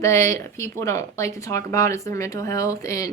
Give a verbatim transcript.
that people don't like to talk about is their mental health, and